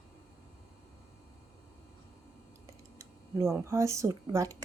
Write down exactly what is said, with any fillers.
หลวงพ่อสุดวัด